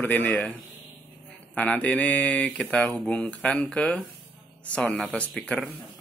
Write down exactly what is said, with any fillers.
seperti ini ya. Nah, nanti ini kita hubungkan ke sound atau speaker